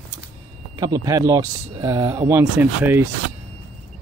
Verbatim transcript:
A couple of padlocks, uh, a one cent piece,